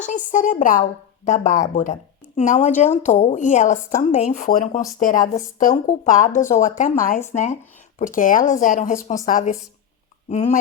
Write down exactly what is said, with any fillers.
lavagem cerebral da Bárbara. Não adiantou e elas também foram consideradas tão culpadas ou até mais, né? Porque elas eram responsáveis, uma